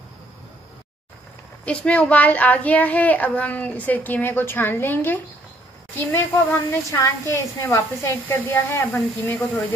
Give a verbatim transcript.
इसमें उबाल आ गया है। अब हम इसे कीमे को छान लेंगे। कीमे को अब हमने छान के इसमें वापस ऐड कर दिया है। अब हम कीमे को थोड़ी देर